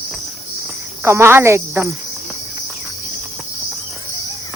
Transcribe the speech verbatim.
कमाल है एकदम.